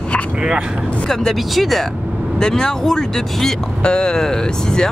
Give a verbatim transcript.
Comme d'habitude, Damien roule depuis euh, six heures.